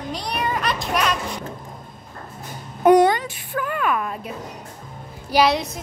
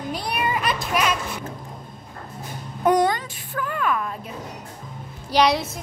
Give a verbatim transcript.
Mere attraction. Orange frog. Yeah, this is